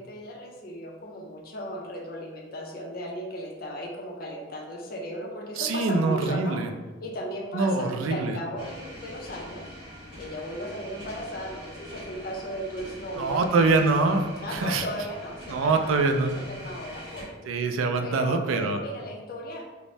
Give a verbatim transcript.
Ella recibió como mucho retroalimentación de alguien que le estaba ahí como calentando el cerebro, porque eso Sí, pasa no, mucho, ¿no? horrible. Y también No, pasa que al horrible. cabo de de los años, ella vuelve a salir embarazada, no sé si ese fue el caso de tu exnovio. No, todavía no. Ah, no, todavía no, se está No, todavía armando ese no. tema ahora. Sí, se ha Este, aguantado, pero pero mira, la historia